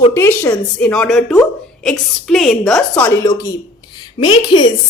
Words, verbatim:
quotations in order to explain the soliloquy. Make his